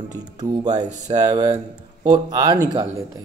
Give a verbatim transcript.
Twenty two by seven और are निकाल लेते हैं।